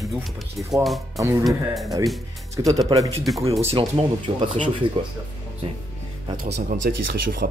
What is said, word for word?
Doudou, faut pas qu'il ait froid. Hein, mon loulou? Ah oui. Parce que toi, t'as pas l'habitude de courir aussi lentement, donc tu vas non, pas te réchauffer quoi. À trois cinquante-sept, il se réchauffera.